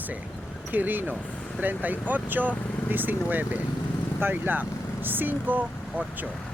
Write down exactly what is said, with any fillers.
Quirino, treinta y ocho diecinueve, Tarlac, cinco ocho.